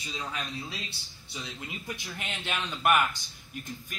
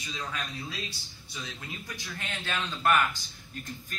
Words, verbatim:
sure they don't have any leaks, so that when you put your hand down in the box, you can feel